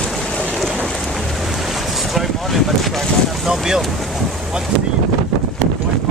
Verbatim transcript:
Spray on him, but spray on him, no bill. One